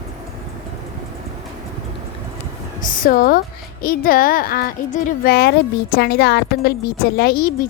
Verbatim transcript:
So ഇത് ഇതൊരു വേറെ ബീച്ചാണ്. ഇത് ആർത്തുങ്കൽ ബീച്ചല്ല. ഈ ബീച്ച്